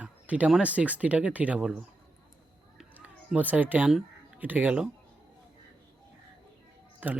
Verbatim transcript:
Theta মানে six থিটাকে theta বলবো। Both side tan কেটে গেল, তাহলে